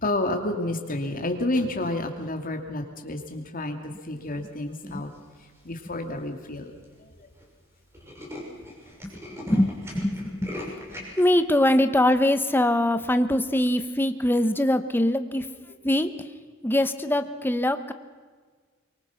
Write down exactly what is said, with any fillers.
Oh, a good mystery. I do enjoy a clever plot twist in trying to figure things out before the reveal. Me too, and it always uh, fun to see if we guessed the killer, if we guessed the killer